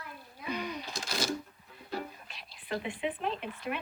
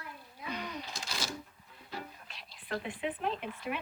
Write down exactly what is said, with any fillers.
Okay, so this is my instrument.